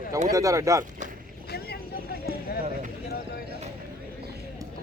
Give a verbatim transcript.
ચૌદ હજાર અઢાર